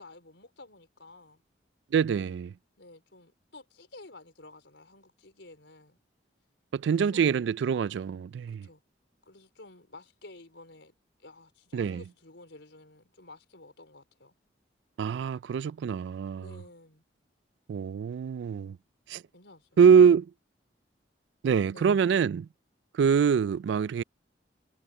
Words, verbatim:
아예 못 먹다 보니까 네네. 네 좀 또 찌개에 많이 들어가잖아요, 한국 찌개에는. 어 된장찌개 그래서 이런 데 들어가죠. 네. 그쵸. 그래서 좀 맛있게 이번에 야 진짜 네. 한국에서 들고 온 재료 중에는 좀 맛있게 먹었던 것 같아요. 아 그러셨구나. 네. 오. 괜찮았어요. 그 네. 네. 그러면은 그 막 이렇게